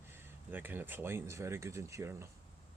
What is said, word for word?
The kind of lighting's very good in here now.